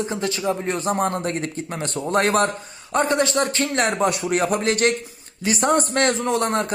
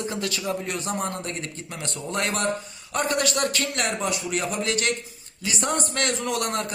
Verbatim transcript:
sıkıntı çıkabiliyor. Zamanında gidip gitmemesi olayı var. Arkadaşlar kimler başvuru yapabilecek? Lisans mezunu olan arkadaşlar